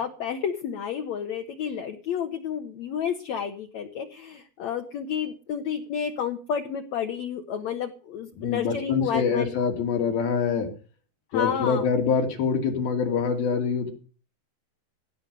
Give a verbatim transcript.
अब पेरेंट्स ना ही बोल रहे थे कि लड़की हो के तुम यूएस जाएगी करके, अ, क्योंकि तुम तो इतने कंफर्ट में पड़ी, अ, मतलब उस नर्सरी बचपन से कुमारी। ऐसा तुम्हारा रहा है, तो अब थोड़ा हाँ, घर-बार छोड़ के तुम अगर वहाँ जा रही हो तो